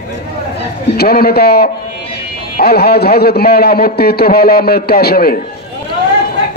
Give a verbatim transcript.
জননেতা আলহাজ হযরত মাওলানা মুফতি তোফায়েল আহমেদ কাশেমী।